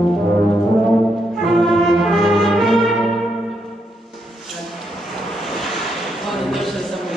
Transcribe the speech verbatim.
(no speech)